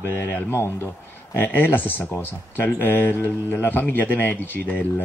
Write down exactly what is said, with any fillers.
vedere al mondo, eh, è la stessa cosa, cioè, eh, la famiglia dei medici del